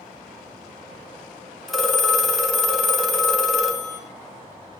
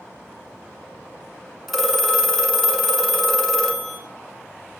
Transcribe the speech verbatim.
(no speech)